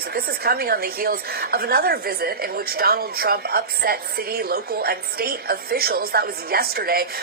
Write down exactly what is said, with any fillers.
This is coming on the heels of another visit in which Donald Trump upset city, local, and state officials. That was yesterday.